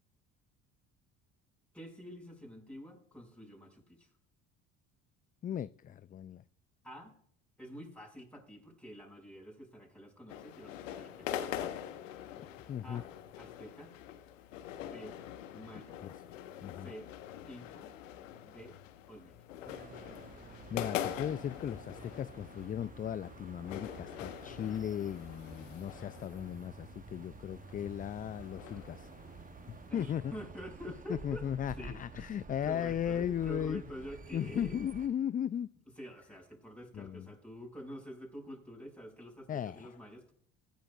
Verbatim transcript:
¿Qué civilización antigua construyó Machu Picchu? Me cargo en la... A. Es muy fácil para ti porque la mayoría de los que están acá las conocen. Uh-huh. A. Azteca. B. Maya. C. Inca. D. Olmeca. Mira, te puedo decir que los aztecas construyeron toda Latinoamérica hasta Chile y no sé hasta dónde más, así que yo creo que la los incas. Sí, ay, güey. Sí, o sea, es que por descarte, o sea, tú conoces de tu cultura y sabes que los aztecas y los mayas